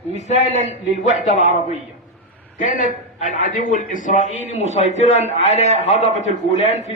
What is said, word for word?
مثالا للوحدة العربية. كانت العدو الإسرائيلي مسيطرا على هضبة الجولان في